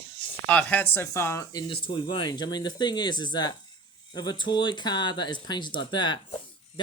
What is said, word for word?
I've had so far in this toy range. I mean, the thing is, is that with a toy car that is painted like that,